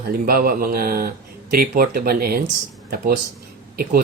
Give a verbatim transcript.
Halimbawa, mga three fourths of an inch, tapos ikot